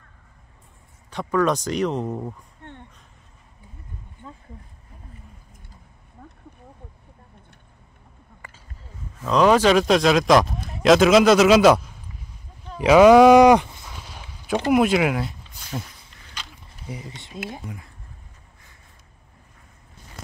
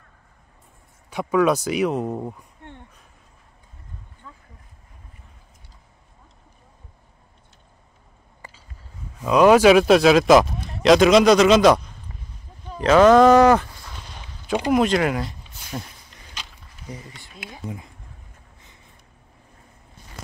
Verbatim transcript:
탑블났어요. 어, 잘했다, 잘했다. 야, 들어간다, 들어간다. 야, 조금 모자라네. 예, 여기 있습니다.